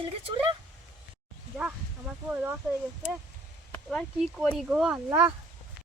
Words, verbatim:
চলে যা, আমার পুরো লস হয়ে গেছে, এবার কি করি গো আল্লাহ।